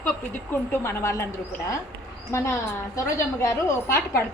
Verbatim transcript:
పిదుక్కుంటూ మన వాళ్ళందరూ కూడా మన సరోజమ్మ గారు పాట పాడుతారు.